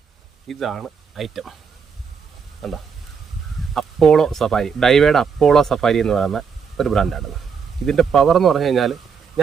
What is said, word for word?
ഇതാണ് ഐറ്റം. കണ്ടോ, Apollo safari, ഡൈവയുടെ Apollo safari എന്ന് പറയുന്ന ഒരു ബ്രാൻഡാണ്. ഇതിൻ്റെ പവർ എന്ന് പറഞ്ഞു കഴിഞ്ഞാൽ